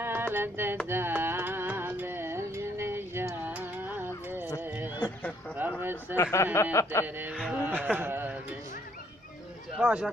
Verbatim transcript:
Vaja